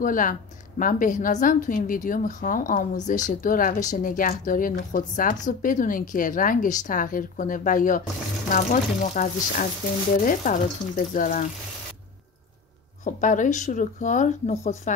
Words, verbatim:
گلم، من بهنازم. تو این ویدیو میخوام آموزش دو روش نگهداری نخود سبز رو بدون اینکه رنگش تغییر کنه و یا مواد مغذیش از بین بره براتون بذارم. خب برای شروع کار نخود